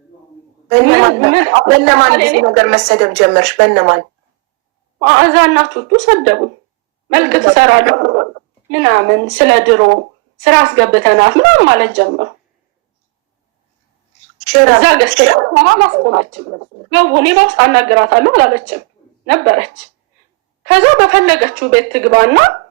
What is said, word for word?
በእነማን ጊዜ ነገር መሰደብ ጀመርሽ? በእነማን? ማዕዛ እናቶቹ ሰደቡን። መልክ ትሰራለሁ ምናምን ስለ ድሮ ስራ አስገብተናት ምናምን ማለት ጀመሩ። እዛ ገዝተራ ማስቆማችን ነው። እኔ ባስ አናግራታለሁ አላለችም ነበረች። ከዛ በፈለገችው ቤት ትግባና